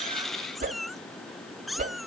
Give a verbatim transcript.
(no speech)